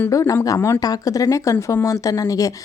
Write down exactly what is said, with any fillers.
ನಮ್ಗೆ amount ಹಾಕಿದ್ರೇ confirm ಅಂತ ನನಗೆ